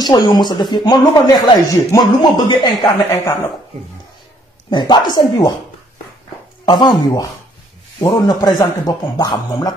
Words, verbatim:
yow mos a def yëpp man lu ma neex laay joué man lu ma bëggee incarné incarné ko mais Pathé Sène bi wax avant muy wax waroon na présenter boppam ba xam moom la